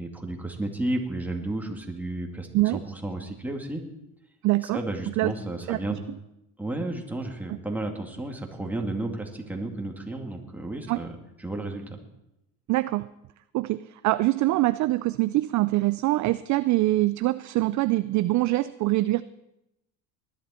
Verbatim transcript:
Les produits cosmétiques ou les gels douche où c'est du plastique cent Ouais. pour cent recyclé aussi et ça, D'accord, bah, donc là justement, aussi ça tu fais ça vient attention? ouais, justement, j'ai fait Ouais. pas mal attention et ça provient de nos plastiques à nous que nous trions donc heu, oui, Ouais. ça je vois le résultat. D'accord, OK. Alors justement en matière de cosmétiques, c'est intéressant. Est-ce qu'il y a des tu vois, p selon toi, des des bons gestes pour réduire